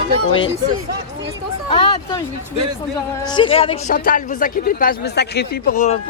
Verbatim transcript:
Oui. Ah, attends, je vais tout mettre. J'irai avec Chantal, vous inquiétez pas, je me sacrifie pour...